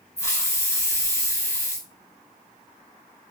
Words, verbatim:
(no speech)